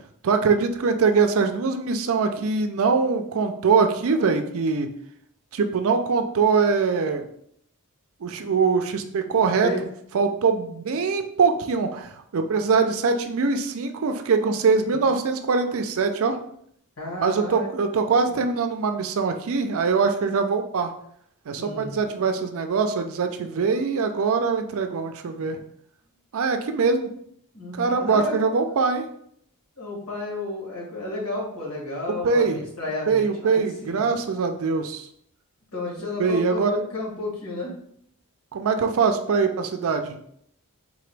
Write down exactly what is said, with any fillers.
Tu acredita que eu entreguei essas duas missões aqui e não contou aqui, velho? Que, tipo, não contou é, o, X- o X P correto. Faltou bem pouquinho. Eu precisava de sete mil e cinco, eu fiquei com seis mil novecentos e quarenta e sete, ó. Mas eu tô, Caralho. eu tô quase terminando uma missão aqui, aí eu acho que eu já vou upar. É só para Hum. desativar esses negócios, eu desativei e agora eu entrego. Onde? Deixa eu ver. Ah, é aqui mesmo. Uhum. Caramba, eu acho que eu já Ah, vou upar, hein? o pai o- é, é legal, pô, é legal, pode Upei, distrair a upei, mente. Aí upei, sim. graças a Deus. Então a gente já Upei. E colocou agora, brincar um pouquinho, né? como é que eu faço para ir para a cidade?